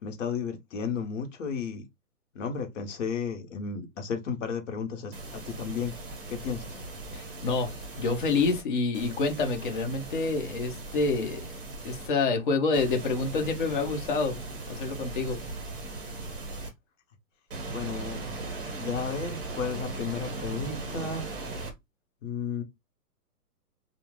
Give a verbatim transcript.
me he estado divirtiendo mucho y, no, hombre, pensé en hacerte un par de preguntas a, a ti también. ¿Qué piensas? No, yo feliz y, y cuéntame que realmente este, este juego de, de preguntas siempre me ha gustado hacerlo contigo. Bueno, ya ver, ¿cuál es la primera pregunta? Mm,